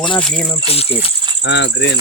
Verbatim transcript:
green ಅಂತ ಈ ಹಾ ಗ್ರೀನ್